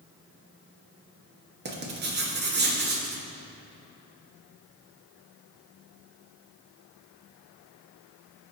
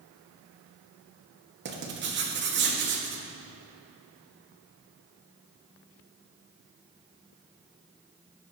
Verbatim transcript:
(no speech)